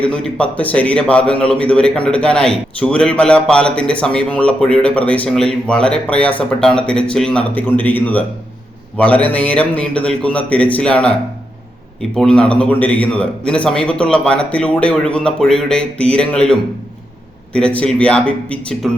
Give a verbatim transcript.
ഇരുന്നൂറ്റി പത്ത് ശരീരഭാഗങ്ങളും ഇതുവരെ കണ്ടെടുക്കാനായി. ചൂരൽമല പാലത്തിന്റെ സമീപമുള്ള പുഴയുടെ പ്രദേശങ്ങളിൽ വളരെ പ്രയാസപ്പെട്ടാണ് തിരച്ചിൽ നടത്തിക്കൊണ്ടിരിക്കുന്നത്. വളരെ നേരം നീണ്ടു നിൽക്കുന്ന തിരച്ചിലാണ് ഇപ്പോൾ നടന്നുകൊണ്ടിരിക്കുന്നത്. ഇതിന് സമീപത്തുള്ള വനത്തിലൂടെ ഒഴുകുന്ന പുഴയുടെ തീരങ്ങളിലും തിരച്ചിൽ വ്യാപിപ്പിച്ചിട്ടുണ്ട്.